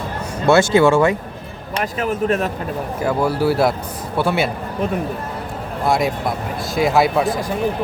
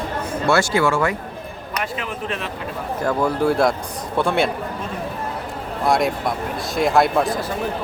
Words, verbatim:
বয়স কি বড় ভাই? বয়স কেবল দুই দাঁত ফাটে কেবল দুই দাঁত প্রথম বিয়ান প্রথম। আরে বাপরে সে হাই পার্সেন্ট।